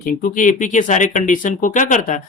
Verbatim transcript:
क्योंकि एपी के सारे कंडीशन को क्या करता है,